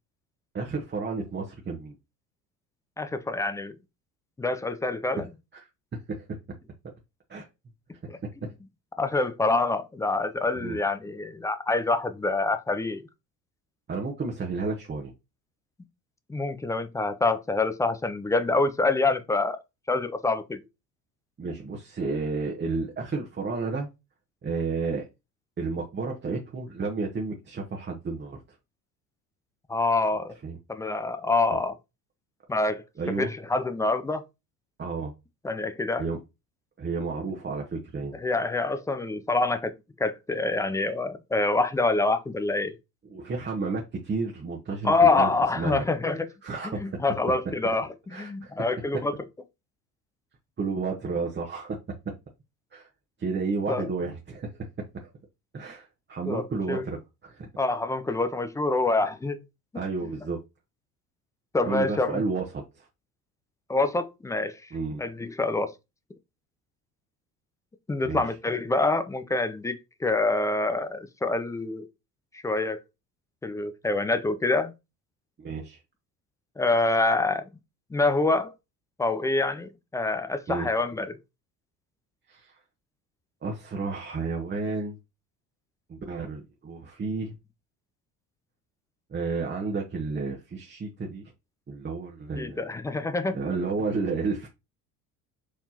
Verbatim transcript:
آخر فراعنة مصر كان مين؟ اخر فرق يعني. ده سؤال سهل فعلا. اخر الفراعنه ده سؤال مم. يعني. عايز واحد بقى خبير. أنا ممكن أسهلها لك شوية. ممكن لو انت هتعرف تسهله صح، عشان بجد اول سؤال يعني، فمش عايز يبقى صعب كده. ماشي، بص، آه، الآخر الفراعنة ده، آه، المقبرة بتاعتهم لم يتم اكتشافها لحد النهاردة. أنت اه. فاهم؟ طب أنا- اه ما اكتشفتش أيوه. لحد النهارده. أه. ثانيه كده. هي هي معروفة على فكرة يعني. هي هي اصلا الفراعنه كانت كانت يعني آه، واحده ولا واحد ولا ايه؟ وفي حمامات كتير منتشرة في البلد اه. اسمها. خلاص كده. آه، كليوباترا. كليوباترا، صح. كده ايه، واحد واحد. حمام طب شوف. كليوباترا. اه حمام كليوباترا مشهور هو يعني. ايوه بالظبط. طب قول لي بقى ماشي يا سؤال عم. وسط. وسط ماشي، مم. اديك سؤال وسط. نطلع من ماشي. التاريخ بقى، ممكن اديك آه، سؤال شويه في الحيوانات وكده. ماشي. آه، ما هو او ايه يعني آه، اسرع مم. حيوان بري؟ اسرع حيوان بري، وفي آه عندك ال... في الشيتا دي، اللي هو ال... شيتا. اللي هو ال...